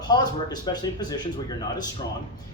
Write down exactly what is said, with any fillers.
Pause work, especially in positions where you're not as strong,